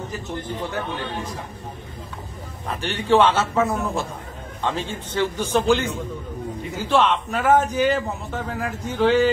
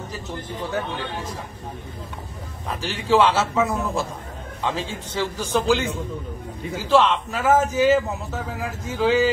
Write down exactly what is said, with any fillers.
যে চলতি কথায় বলে ফেলেছিলাম, তাতে যদি কেউ আঘাত পান অন্য কথা, আমি কিন্তু সে উদ্দেশ্য বলিনি। কিন্তু আপনারা যে মমতা ব্যানার্জির হয়ে